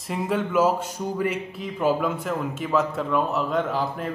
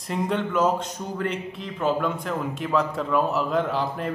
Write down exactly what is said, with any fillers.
Single block शू break की problem से उनकी बात कर रहा हूँ। अगर आपने